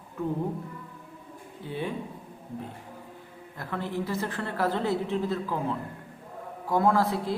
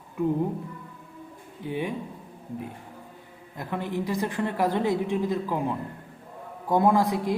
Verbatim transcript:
Two A B. এখন এই ইন্টারসেকশনের কাজ হলে এই দুটির ভিতরে কমন কমন আছে কি